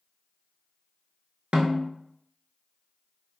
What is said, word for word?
(no speech)